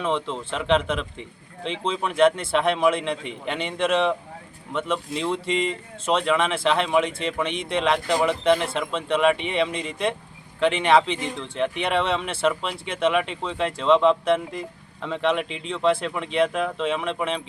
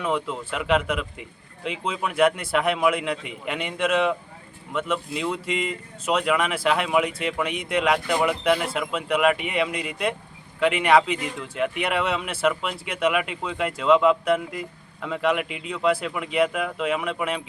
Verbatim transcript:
હતું સરકાર તરફથી તો એ કોઈ પણ જાતની સહાય મળી નથી. એની અંદર મતલબ નેવુંથી સો જણાને સહાય મળી છે, પણ એ તે લાગતા વળગતાને સરપંચ તલાટીએ એમની રીતે કરીને આપી દીધું છે. અત્યારે હવે અમને સરપંચ કે તલાટી કોઈ કાંઈ જવાબ આપતા નથી. અમે કાલે ટીડીઓ પાસે પણ ગયા હતા તો એમણે પણ એમ